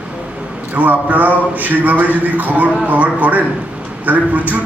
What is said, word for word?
এবং আপনারাও সেইভাবে যদি খবর কভার করেন তাহলে প্রচুর